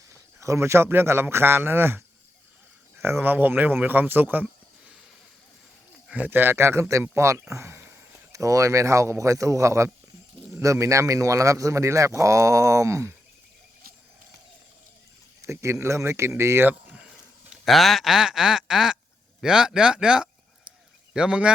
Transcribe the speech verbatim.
คนมาชอบเรื่องกับรำคาญนะนะแต่สำหรับผมนี่ผมมีความสุขครับแต่อาการขึ้นเต็มปอดโอ้ยไม่เท่ากับไม่ค่อยสู้เขาครับเริ่มมีน้ำมีนวลแล้วครับซื้อมาดีแรกพร้อมได้กินเริ่มได้กินดีครับอ่ะอ่ะอ่ะอ่ะเดี๋ยวเดี๋ยวเดี๋ยวเดี๋ยวมึงนะ